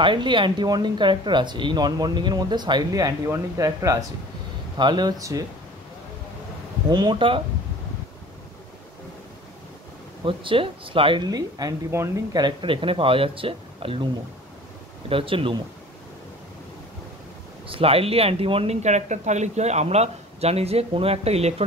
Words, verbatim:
সাইডলি anti bonding character আছে, এই নন বন্ডিংয়ের মধ্যে সাইডলি অ্যান্টি বন্ডিং ক্যারেক্টার আছে, তাহলে হচ্ছে হোমোটা হচ্ছে স্লাইডলি অ্যান্টি বন্ডিং ক্যারেক্টার এখানে পাওয়া যাচ্ছে, আর লুমো এটা হচ্ছে লুমো। স্লাইডলি অ্যান্টি বন্ডিং ক্যারেক্টার থাকলে কী হয়, আমরা জানি যে কোনো একটা ইলেকট্রন